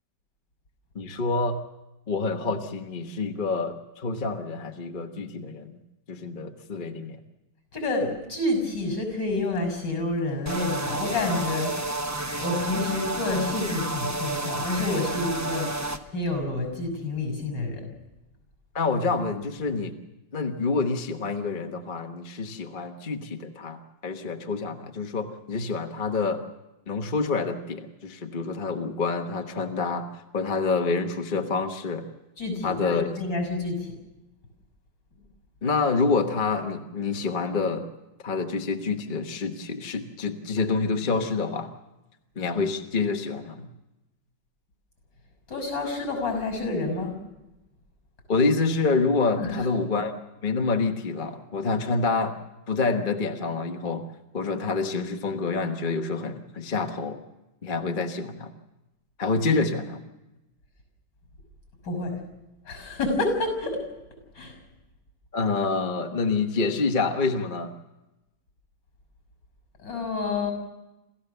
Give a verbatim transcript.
你说我很好奇，你是一个抽象的人还是一个具体的人呢？就是你的思维里面。这个具体是可以用来形容人类的吗？我感觉我平时做的事情挺抽象，但是我是一个很有逻辑、挺理性的人。那我这样问，就是你，那你如果你喜欢一个人的话，你是喜欢具体的他，还是喜欢抽象他？就是说，你是喜欢他的能说出来的点，就是比如说他的五官、他的穿搭，或者他的为人处事的方式，具体，对，我他的。觉得应该是具体。那如果他你你喜欢的他的这些具体的事情是这这些东西都消失的话，你还会喜接着喜欢他吗？都消失的话，他还是个人吗？我的意思是，如果他的五官没那么立体了，或者他穿搭不在你的点上了以后，或者说他的行事风格让你觉得有时候很很下头，你还会再喜欢他吗？还会接着喜欢他吗？不会。呃，那你解释一下为什么呢？嗯，